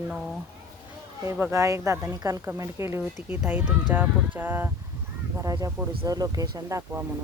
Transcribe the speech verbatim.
No हे बघा, एक दादानी काल कमेंट केली होती की ताई तुमच्या पुढच्या घराच्या पुढचं लोकेशन दाखवा म्हणून.